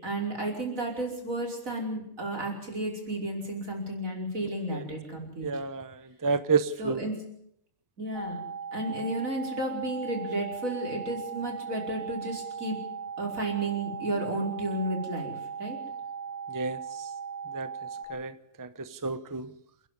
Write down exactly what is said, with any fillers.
And I think that is worse than uh, actually experiencing something and failing at it completely. Yeah, that is So, true. in, yeah, and, and you know, instead of being regretful, it is much better to just keep uh, finding your own tune with life, right? Yes, that is correct. That is so true.